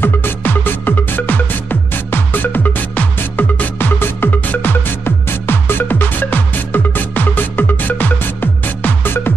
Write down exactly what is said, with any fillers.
(no speech)